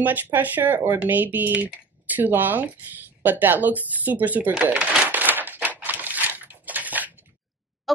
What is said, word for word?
much pressure or maybe too long, but that looks super, super good.